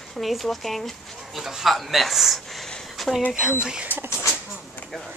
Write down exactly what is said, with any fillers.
And he's looking like a hot mess. Like a complete mess. Oh my god.